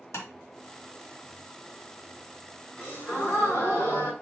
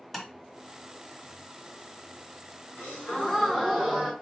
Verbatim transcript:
(no speech)